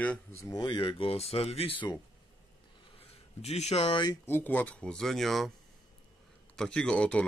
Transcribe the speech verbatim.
z mojego serwisu. Dzisiaj układ chłodzenia takiego oto